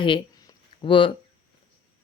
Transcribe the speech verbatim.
आहे व